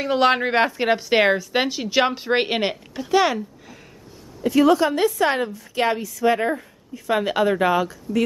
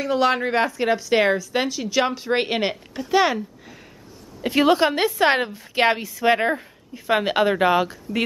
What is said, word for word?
the laundry basket upstairs. Then she jumps right in it. But then, if you look on this side of Gabby's sweater, you find the other dog. These